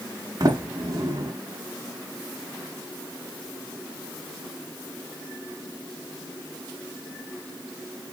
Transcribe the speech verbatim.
(no speech)